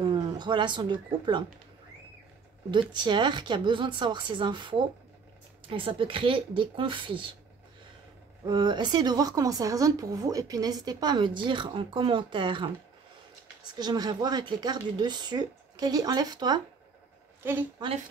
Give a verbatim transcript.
en relation de couple, de tiers, qui a besoin de savoir ces infos. Et ça peut créer des conflits. Euh, essayez de voir comment ça résonne pour vous. Et puis n'hésitez pas à me dire en commentaire. Parce que j'aimerais voir avec les cartes du dessus. Kelly, enlève-toi. Kelly, enlève-toi.